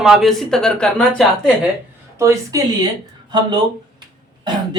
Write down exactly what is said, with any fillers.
समावेशित अगर करना चाहते हैं तो इसके लिए हम लोग